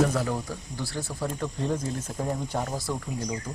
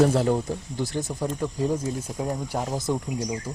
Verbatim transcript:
झालं होतं. दुसऱ्या सफारी तर फेलच गेली. सकाळी आम्ही चार वाजता उठून गेलो होतो.